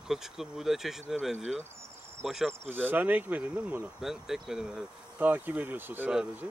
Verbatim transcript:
Kılçıklı buğday çeşidine benziyor. Başak güzel. Sen ekmedin değil mi bunu? Ben ekmedim, evet. Takip ediyorsun evet. Sadece.